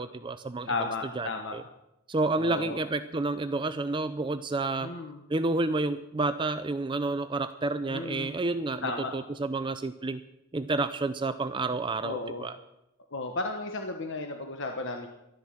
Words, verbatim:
'O, 'di ba, sa mga ibang Tama, estudyante. tama. So, ang laking Oo. epekto ng edukasyon 'no, bukod sa Hmm. hinuhulma yung bata, yung ano 'no, karakter niya, eh, Mm, ayun nga tama. natututo sa mga simpleng interaksyon sa pang-araw-araw, 'di ba? Oo. Oo, parang isang gabi nga, eh, napag-usapan namin